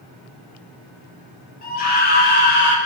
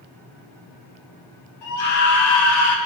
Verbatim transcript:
(no speech)